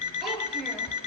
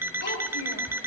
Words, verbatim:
Egg here.